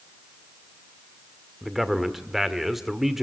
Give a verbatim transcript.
The government, that is, the region